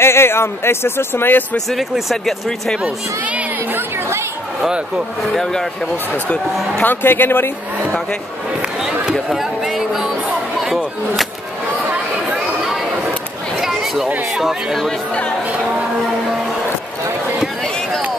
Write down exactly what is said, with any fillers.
Hey, hey, um, hey, Sister Samaya specifically said get three tables. We did. No, you're late. Oh, cool. Yeah, we got our tables. That's good. Pound cake, anybody? Pound cake? Yeah, pound cake. Bagels. Cool. This is all the stuff. Everybody's.